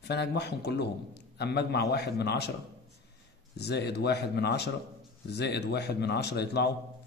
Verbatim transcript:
فأنا أجمعهم كلهم. أما أجمع واحد من عشرة زائد واحد من عشرة زائد واحد من عشرة يطلعوا